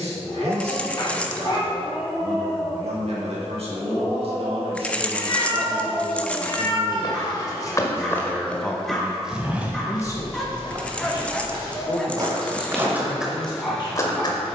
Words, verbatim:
음, young men with adversity to go and show them what people are generally like when they're accomplishing research in fact. Sporting rights is something that is passionate about.